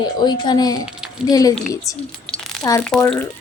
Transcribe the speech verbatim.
ওইখানে ঢেলে দিয়েছি। তারপর